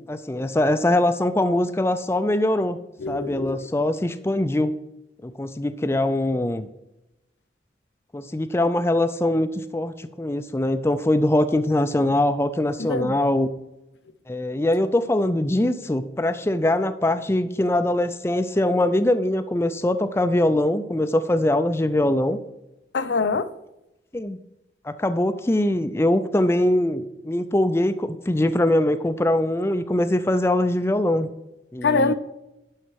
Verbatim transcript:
Assim, essa, essa relação com a música, ela só melhorou, sabe? Ela só se expandiu. Eu consegui criar um... Consegui criar uma relação muito forte com isso, né? Então foi do rock internacional, rock nacional. É, e aí eu tô falando disso para chegar na parte que na adolescência uma amiga minha começou a tocar violão, começou a fazer aulas de violão. Aham. E acabou que eu também me empolguei, co- pedi para minha mãe comprar um e comecei a fazer aulas de violão. E Caramba.